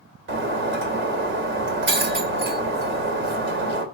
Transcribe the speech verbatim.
(no speech)